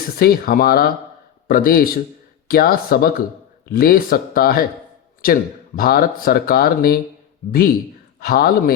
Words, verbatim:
इससे हमारा प्रदेश क्या सबक ले सकता है? चिन्ह। भारत सरकार ने भी हाल में